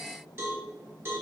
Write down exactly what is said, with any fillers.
(no speech)